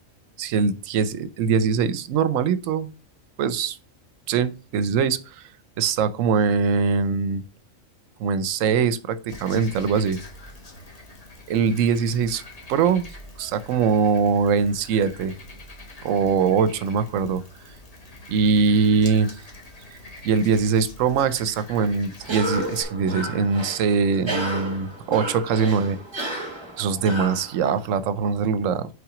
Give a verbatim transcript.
Si el diez el dieciséis normalito, pues sí, dieciséis está como en, como en seis prácticamente, algo así. El dieciséis Pro está como en siete o ocho, no me acuerdo. Y, y el dieciséis Pro Max está como en diez, es que dieciséis, en, se- en ocho, casi nueve. Eso es demasiada plata para un celular.